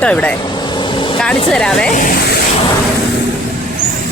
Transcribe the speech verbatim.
ഇവിടെ കാണിച്ചു തരാവേ.